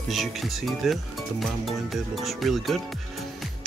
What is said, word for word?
As you can see there, the marmoine there looks really good.